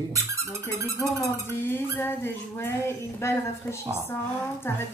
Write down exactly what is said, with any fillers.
Donc il y a des gourmandises, des jouets, une balle rafraîchissante. Ah.